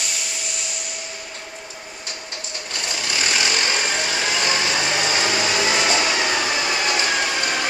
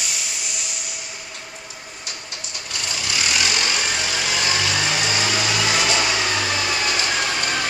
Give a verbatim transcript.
(no speech)